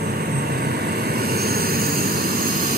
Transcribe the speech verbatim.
(no speech)